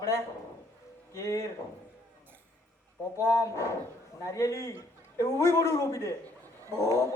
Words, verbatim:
આપણે કેર પોપમ નારિયેલી એવું બધું રોપી દે. બહુ